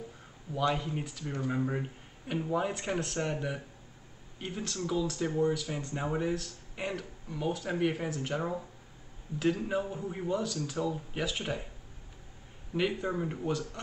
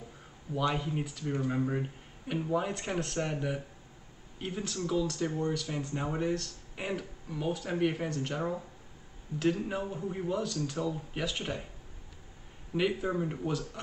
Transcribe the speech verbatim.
why he needs to be remembered, and why it's kind of sad that even some Golden State Warriors fans nowadays, and most N B A fans in general, didn't know who he was until yesterday. Nate Thurmond was